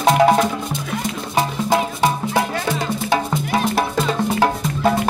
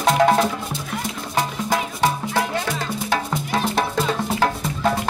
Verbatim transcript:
(no speech)